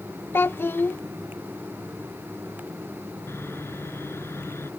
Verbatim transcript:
Betty.